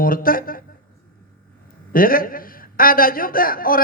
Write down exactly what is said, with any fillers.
murtad. Ya kan? Ada juga orang